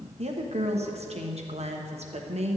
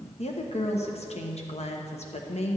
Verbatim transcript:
The other girls exchange glances, but May